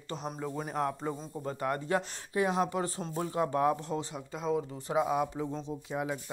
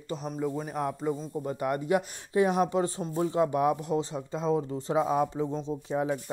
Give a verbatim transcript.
तो हम लोगों ने आप लोगों को बता दिया कि यहाँ पर सुंबुल का बाप हो सकता है, और दूसरा आप लोगों को क्या लगता है